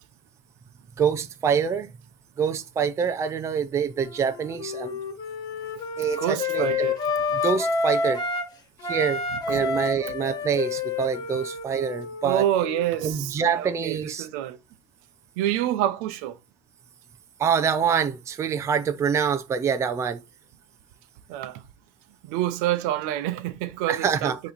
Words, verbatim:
Ghost Fighter, Ghost Fighter. I don't know the the Japanese. Um, it's Ghost actually the Fighter. Ghost Fighter. Here in my my place, we call it Ghost Fighter. But Oh in yes. Okay, this is Japanese, the one. Yu Yu Hakusho. oh that one. It's really hard to pronounce, but yeah, that one. Uh, do search online because it's tough to